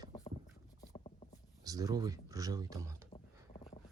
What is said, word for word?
Здоровий рожевий томат.